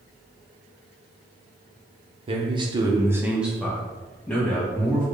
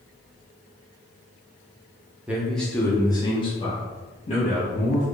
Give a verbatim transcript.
There he stood in the same spot, no doubt more